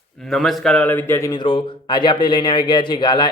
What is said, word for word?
નમસ્કાર વાલા વિદ્યાર્થી મિત્રો, આજે આપણે લઈને આવી ગયા છીએ ગાલા